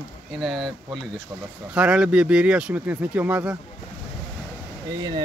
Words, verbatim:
Είναι πολύ δύσκολο αυτό. Χαράλεμπη, η εμπειρία σου με την εθνική ομάδα. Είναι